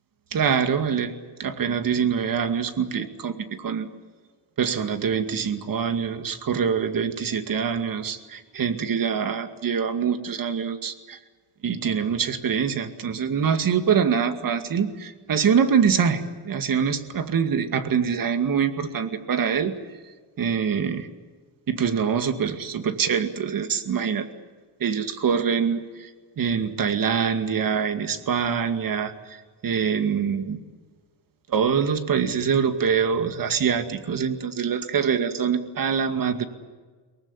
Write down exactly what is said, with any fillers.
Claro, él de apenas diecinueve años compli- compite con personas de veinticinco años, corredores de veintisiete años, gente que ya lleva muchos años y tiene mucha experiencia. Entonces no ha sido para nada fácil. Ha sido un aprendizaje, ha sido un es- aprendi- aprendizaje muy importante para él. eh, y pues no, súper, súper chévere. Entonces, imagínate, ellos corren en Tailandia, en España, en todos los países europeos, asiáticos, entonces las carreras son a la madrugada